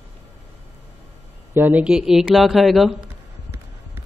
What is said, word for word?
यानी कि एक लाख आएगा